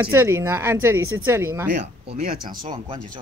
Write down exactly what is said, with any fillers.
这里呢？按这里是这里吗？没有，我们要讲手腕关节就